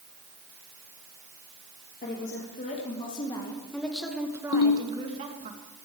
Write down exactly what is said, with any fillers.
But it was of good and wholesome diet, and the children thrived and grew fat.